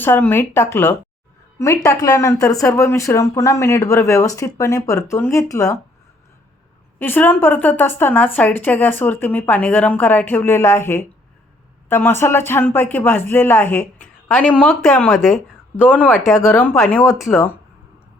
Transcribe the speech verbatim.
नुसार मीठ टाकलं. मीठ टाकल्यानंतर सर्व मिश्रण पुन्हा मिनिटभर व्यवस्थितपणे परतून घेतलं. मिश्रण परतत असताना साईडच्या गॅसवरती मी पाणी गरम करायला ठेवलेलं आहे. तर मसाला छानपैकी भाजलेला आहे आणि मग त्यामध्ये दोन वाट्या गरम पाणी ओतलं.